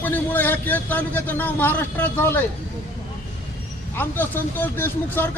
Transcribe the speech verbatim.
कंपनीमुळे ह्या केज तालुक्याचं नाव महाराष्ट्रात झालंय. आमचं संतोष देशमुख सरकार